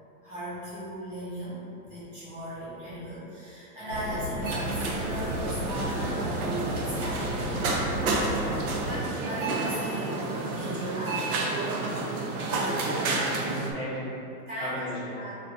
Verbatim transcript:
Herculaneum, which were incredible, and I have sometimes similar to smaller adventures like but nothing as epic. Did you have? Thank you. Have a Thank nice you. day. Bye.